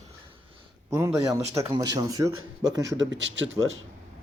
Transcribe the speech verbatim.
Bunun da yanlış takılma şansı yok. Bakın şurada bir çıt çıt var.